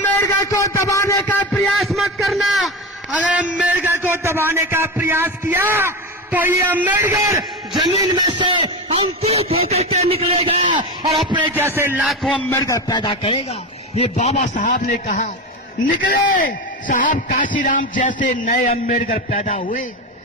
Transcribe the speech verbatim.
अम्बेडकर को दबाने का प्रयास मत करना। अगर अम्बेडकर को दबाने का प्रयास किया तो ये अम्बेडकर जमीन में से अंकित होकर के निकलेगा और अपने जैसे लाखों अम्बेडकर पैदा करेगा। ये बाबा साहब ने कहा, निकले साहब काशीराम जैसे नए अम्बेडकर पैदा हुए।